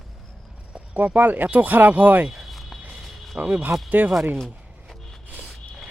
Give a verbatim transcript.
কপাল এত খারাপ হয় আমি ভাবতে পারিনি।